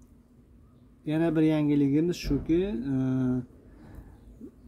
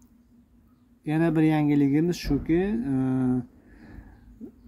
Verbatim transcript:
Yana bir yangiligimiz shuki,